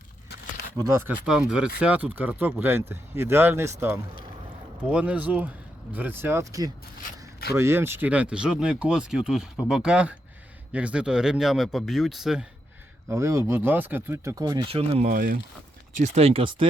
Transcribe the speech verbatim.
Будь ласка, стан дверця, тут карток, гляньте, ідеальний стан. Понизу, дверцятки, проємчики, гляньте, жодної коцки тут по боках, як знито, ремнями поб'ють все. Але от, будь ласка, тут такого нічого немає. Чистенька стеля.